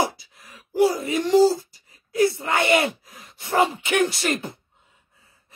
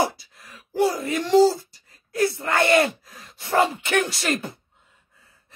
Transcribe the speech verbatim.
God will remove Israel from kingship.